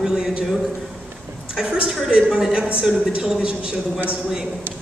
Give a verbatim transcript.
Really a joke. I first heard it on an episode of the television show The West Wing.